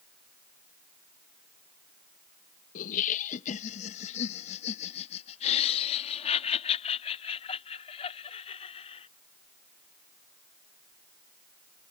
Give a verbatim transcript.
(no speech)